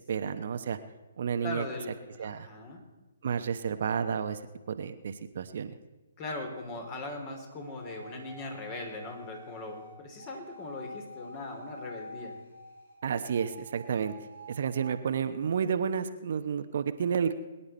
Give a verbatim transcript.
espera, ¿no? O sea, una niña Claro, quizá del que sea ajá. más reservada o ese tipo de de situaciones. Claro, como habla más como de una niña rebelde, ¿no? Ve como lo precisamente como lo dijiste, una una rebeldía. Así es, exactamente. Esa canción me pone muy de buenas, no no como que tiene el